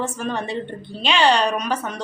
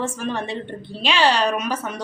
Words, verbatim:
வந்து வந்துக்கிட்டு இருக்கீங்க. ரொம்ப சந்தோஷம்.